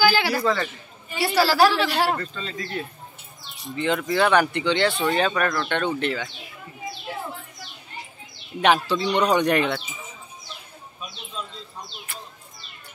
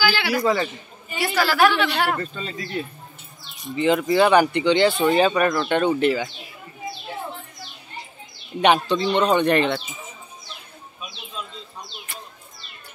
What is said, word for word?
Beer पीवा बांती करिया सोया पूरा रोटार उडेवा दांत भी मोर हलदिया हो गला।